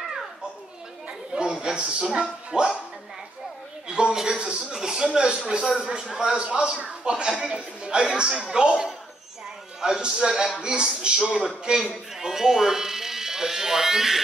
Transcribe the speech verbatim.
Oh. Going against the Sunnah? What? You're going against the Sunnah? The Sunnah is to recite as much Bukhari as possible. Well, I didn't, I didn't say go. I just said at least to show the king, the Lord, that you are interested.